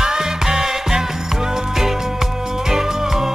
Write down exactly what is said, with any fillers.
(no speech)